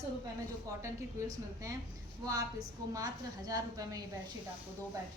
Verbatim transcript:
सौ रुपये में जो कॉटन के क्विल्ट्स मिलते हैं वो आप इसको मात्र हज़ार रुपये में ये बेडशीट आपको दो बेडशीट